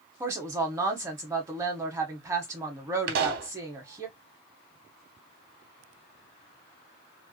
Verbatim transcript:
Of course, it was all nonsense about the landlord having passed him on the road without seeing or hearing.